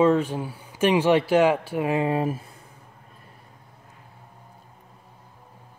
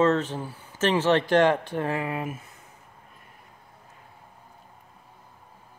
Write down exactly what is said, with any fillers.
and things like that. Um,